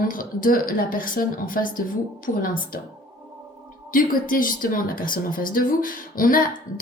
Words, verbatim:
de la personne en face de vous pour l'instant. Du côté justement de la personne en face de vous, on a